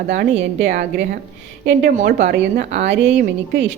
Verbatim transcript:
അതാണ് എൻ്റെ ആഗ്രഹം. എൻ്റെ മോൾ പറയുന്ന ആരെയും എനിക്ക് ഇഷ്ടം